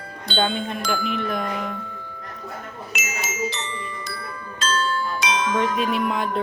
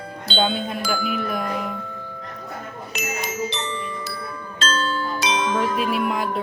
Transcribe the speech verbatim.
Daming handa nila. Birthday ni mother.